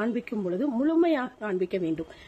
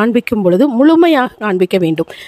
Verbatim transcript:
காண்பிக்கும் பொழுது முழுமையாக காண்பிக்க வேண்டும்.